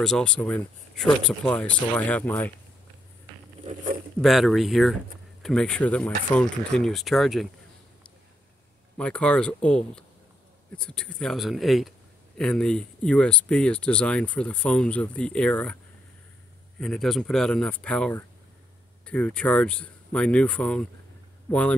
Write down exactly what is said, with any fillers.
is also in short supply, so I have my battery here to make sure that my phone continues charging. My car is old. It's a two thousand eight, and the U S B is designed for the phones of the era, and it doesn't put out enough power to charge my new phone while I'm